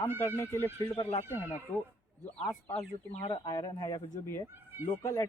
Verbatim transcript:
काम करने के लिए फील्ड पर लाते हैं ना, तो जो आसपास जो तुम्हारा आयरन है या फिर जो भी है लोकल